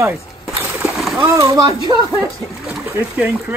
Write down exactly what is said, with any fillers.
Oh my gosh! It's getting crazy.